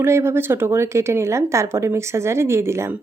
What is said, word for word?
এগুলো এইভাবে ছোট করে কেটে নিলাম, তারপরে মিক্সার জারে দিয়ে দিলাম।